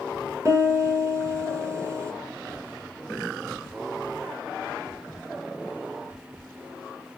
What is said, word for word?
(no speech)